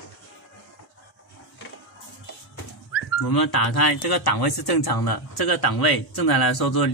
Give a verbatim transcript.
我们打开这个档位是正常的，这个档位正常来说做